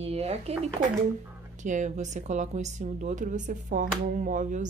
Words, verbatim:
E é aquele comum, que é você coloca um em cima do outro e você forma um móvel.